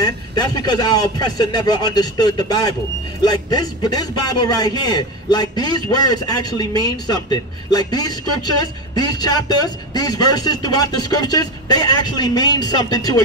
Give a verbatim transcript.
That's because our oppressor never understood the Bible. Like this, this Bible right here, like these words actually mean something. Like these scriptures, these chapters, these verses throughout the scriptures, they actually mean something to a